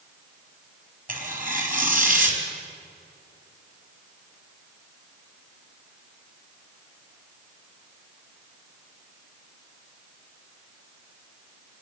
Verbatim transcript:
(no speech)